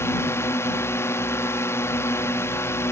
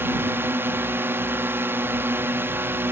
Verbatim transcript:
(no speech)